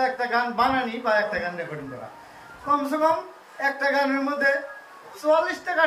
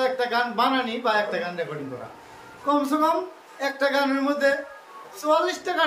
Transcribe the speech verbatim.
একটা গান বানানি বা একটা গান রেকর্ডিং করা, কমসে কম একটা গানের মধ্যে চুয়াল্লিশটা